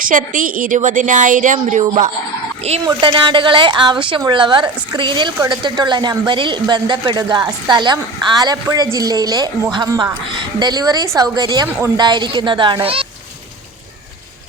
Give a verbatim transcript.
ലക്ഷത്തി ഇരുപതിനായിരം രൂപ. ഈ മുട്ടനാടുകളെ ആവശ്യമുള്ളവർ സ്ക്രീനിൽ കൊടുത്തിട്ടുള്ള നമ്പറിൽ ബന്ധപ്പെടുക. സ്ഥലം ആലപ്പുഴ ജില്ലയിലെ മുഹമ്മ. ഡെലിവറി സൗകര്യം ഉണ്ടായിരിക്കുന്നതാണ്.